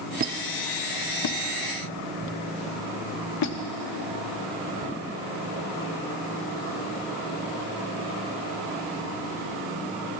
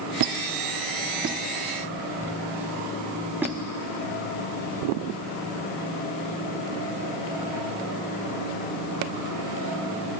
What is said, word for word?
(no speech)